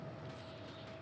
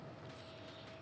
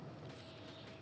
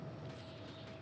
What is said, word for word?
(no speech)